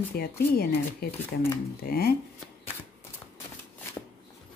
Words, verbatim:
a ti energéticamente, ¿eh?